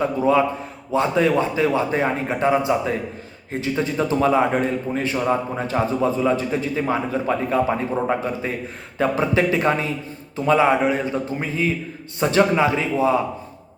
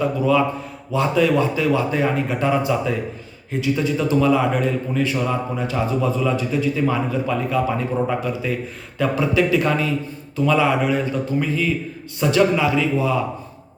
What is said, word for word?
गृहात वाहतंय वाहतंय वाहतंय आणि गटारात जातंय. हे जिथं जिथं तुम्हाला आढळेल, पुणे शहरात, पुण्याच्या आजूबाजूला जिथे जिथे महानगरपालिका पाणी पुरवठा करते त्या प्रत्येक ठिकाणी तुम्हाला आढळेल. तर तुम्हीही सजग नागरिक व्हा.